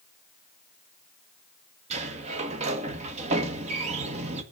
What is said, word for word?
(no speech)